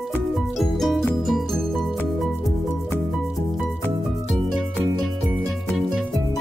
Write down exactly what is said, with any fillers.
(no speech)